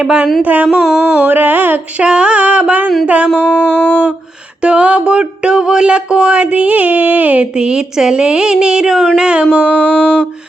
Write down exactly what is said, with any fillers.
బంధమో రక్షాబంధమో తోబుట్టువులకు అది తీర్చలేని రుణమో